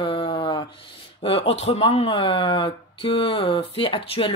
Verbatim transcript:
euh, euh, autrement euh, que fait actuellement.